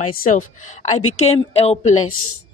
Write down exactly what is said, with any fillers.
myself. I became helpless.